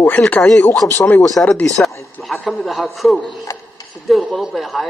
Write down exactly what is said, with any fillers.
xilka ayay u qabsoomay wasaaraddiisa waxaa kamid ahaa kow sideed qodob bay ahaayeen